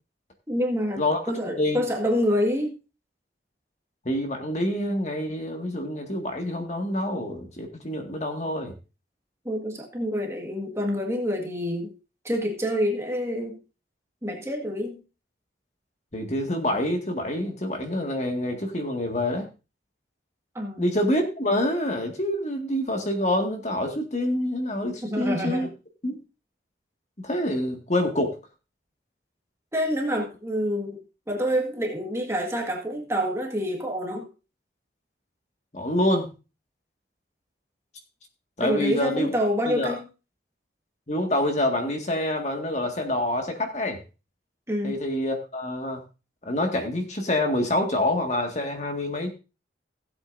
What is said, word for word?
Nhưng mà Lo tôi tức sợ tôi đi sợ đông người ấy. thì bạn đi ngày ví dụ ngày thứ Bảy thì không đón đâu, chỉ có Chủ nhật mới đón thôi. Thôi tôi sợ đông người lại toàn người với người thì chưa kịp chơi đã mệt chết rồi ý. Thì, thì thứ Bảy thứ Bảy thứ Bảy là ngày ngày trước khi mà ngày về đấy. Ờ. Đi cho biết mà, chứ đi vào Sài Gòn người ta hỏi số tiền như thế nào đi số tiền chứ. Thế thì quên một cục. Thế nếu mà ừ, mà tôi định đi cả ra cả Vũng Tàu nữa thì có ổn không? Ổn luôn. Tại Từ vì đấy ra là đi Vũng Tàu bao bây nhiêu cây? giờ đi Vũng Tàu bây giờ bạn đi xe bạn nó gọi là xe đò, xe khách ấy. Ừ. Thì thì ờ, nó chạy chiếc xe mười sáu chỗ hoặc là xe hai mươi mấy